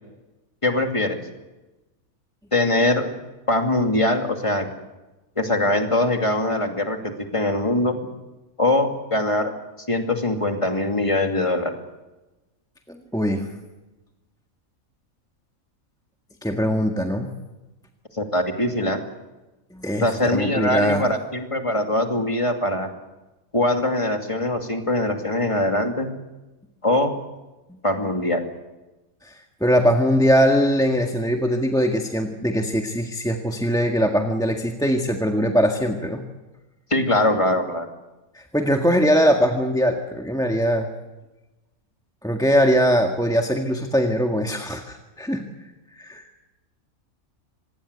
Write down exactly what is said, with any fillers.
¿Qué prefieres? ¿Tener paz mundial, o sea, que se acaben todas y cada una de las guerras que existen en el mundo, o ganar ciento cincuenta mil millones de dólares? Uy, qué pregunta, ¿no? Eso está difícil, ¿eh? O sea, ser Está millonario para complicada. siempre, para toda tu vida, para cuatro generaciones o cinco generaciones en adelante, o paz mundial. Pero la paz mundial en el escenario hipotético de que, siem- de que sí, exi- sí es posible que la paz mundial existe y se perdure para siempre, ¿no? Sí, claro, claro, claro. Pues yo escogería la de la paz mundial. Creo que me haría, creo que haría, podría hacer incluso hasta dinero con eso.